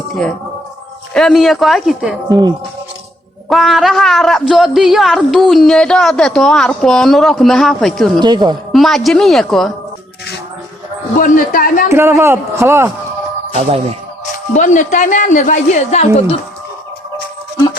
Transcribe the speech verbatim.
এমিয়ে কয় কিতে যদি আর দুনিয়াটা দেত আর কোন রকমে হা পাইতো মাঝে মিয়ে ক বন্যের টাইমে বন্যের টাইমে আনে ভাই জাল কত